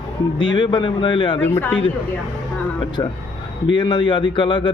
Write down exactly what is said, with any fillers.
ਦੀਵੇ ਬਣੇ ਬਣਾਏ ਲਿਆਂਦੇ ਮਿੱਟੀ ਦੇ। ਅੱਛਾ, ਵੀ ਇਹਨਾਂ ਦੀ ਆਦੀ ਕਲਾਕਾਰੀ